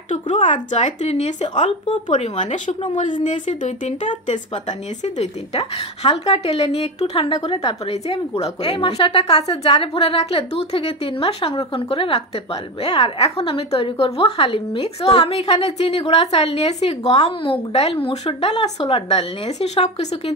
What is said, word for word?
টুকরো আর জয়ত্রী নিয়েছি, অল্প পরিমাণে শুকনো মরিচ নিয়েছি দুই তিনটা, তেজপাতা নিয়েছি দুই তিনটা, হালকা টেলে নিয়ে একটু ঠান্ডা করে তারপরে এই যে আমি গুঁড়া করে। এই মশলাটা কাঁচের জারে ভরে রাখলে দু থেকে তিন মাস সংরক্ষণ করে রাখতে পারবে। আর এখন আমি তৈরি করব হালিম মিক্স। তো আমি এখানে চিনি গুঁড়া চাল নিয়েছি, গম, মুগ ডাল, মুসুর ডাল আর ছোলার ডাল নিয়েছি। সবকিছু কিন্তু